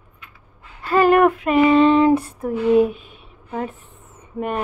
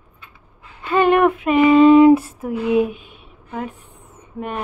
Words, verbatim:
hello friends, तो ये purse मैं